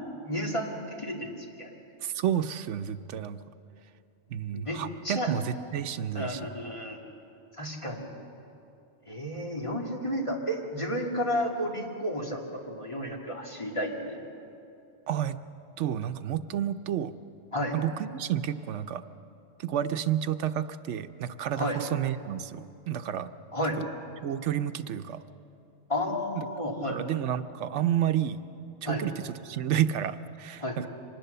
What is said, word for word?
乳酸って切れてるんですよ、逆に。そうっすよね、絶対なんか。うん。はっぴゃくも絶対しんどいし。確かに。えー、よんひゃくメーター。え、自分からこう立候補したんですか、そのよんひゃく走りたいって。あ、えっと、なんかもともと、僕自身結構なんか、結構割と身長高くて、なんか体細めなんですよ。だから、結構長距離向きというか。ああ、はい。でもなんかあんまり、長距離ってちょっとしんどいから、なんか